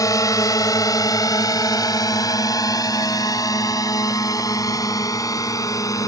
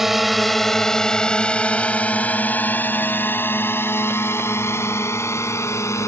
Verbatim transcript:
(no speech)